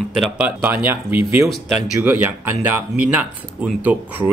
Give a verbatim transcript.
terdapat banyak reviews dan juga yang anda minat untuk cruise.